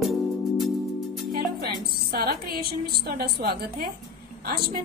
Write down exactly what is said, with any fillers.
Hello friends, सारा creation विच तुहाडा स्वागत है। आज मैं